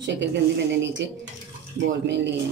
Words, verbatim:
शक्करकंदी मैंने नीचे बॉल में लिए हैं।